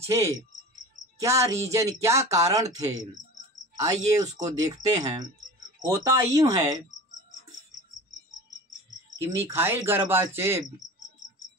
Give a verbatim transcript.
छे क्या रीजन, क्या कारण थे, आइए उसको देखते हैं। होता यूं है कि मिखाइल गोर्बाचेव